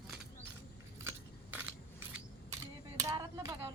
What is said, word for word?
दारातलं बघावं